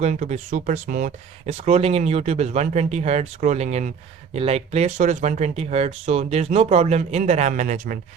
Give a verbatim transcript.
going to be super smooth. Scrolling in YouTube is one twenty hertz, scrolling in like Play Store is one twenty hertz, so there's no problem in the RAM management.